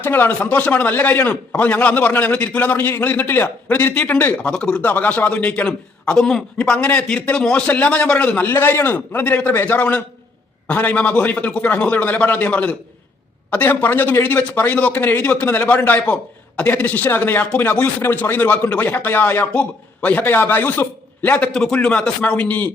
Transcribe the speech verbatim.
ാണ് സന്തോഷമാണ്, നല്ല കാര്യമാണ്. അപ്പോൾ ഞങ്ങൾ അന്ന് പറഞ്ഞാൽ ഞങ്ങൾ തിരുത്തൂല എന്ന് പറഞ്ഞ് നിങ്ങൾ ഇരുന്നിട്ടില്ല, നിങ്ങൾ തിരുത്തിയിട്ടുണ്ട്. അപ്പൊ അതൊക്കെ വെറുതെ അവകാശവാദം ഉന്നയിക്കണം. അതൊന്നും ഇനിയിപ്പോ അങ്ങനെ തിരുത്തൽ മോശമല്ല എന്നാണ് ഞാൻ പറയുന്നത്, നല്ല കാര്യമാണ്. നിങ്ങൾ എന്തിനാ ഇത്ര ബേജാറാണ്? മഹാനായ ഇമാം അബൂ ഹനീഫത്തുൽ കുഫി റഹ്മത്തുള്ളാഹിയുടെ നിലപാടാണ് അദ്ദേഹം പറഞ്ഞത്. അദ്ദേഹം പറഞ്ഞതും എഴുതി വെച്ച് പറയുന്നതൊക്കെ ഇങ്ങനെ എഴുതി വെക്കുന്ന നിലപാടുണ്ടായപ്പോൾ അദ്ദേഹത്തിന്റെ ശിഷ്യനാകുന്ന യാക്കൂബിന് അബൂ യൂസുഫിനെ വിളിച്ച് പറയുന്ന ഒരു വാക്കുണ്ട്, വൈഹഖ യാ യാക്കൂബ് വൈഹഖ യാ അബാ യൂസുഫ് ലാ തക്തുബു കുല്ലു മാ തസ്മഉ മിന്നി